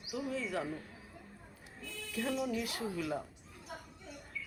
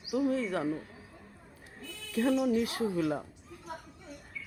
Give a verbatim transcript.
তুমি জানো কেন নিঃস্ব হলাম।